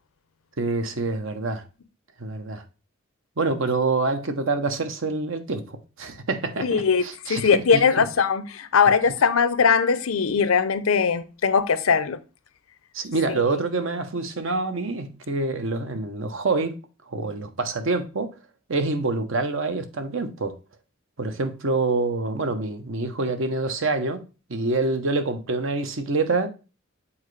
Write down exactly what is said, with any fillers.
Sí, sí, es verdad, es verdad. Bueno, pero hay que tratar de hacerse el, el tiempo. Sí, sí, sí, tienes razón. Ahora ya están más grandes y, y realmente tengo que hacerlo. Sí, mira, lo Sí, otro que me ha funcionado a mí es que en los, en los hobbies o en los pasatiempos es involucrarlos a ellos también, po. Por ejemplo, bueno, mi, mi hijo ya tiene doce años y él, yo le compré una bicicleta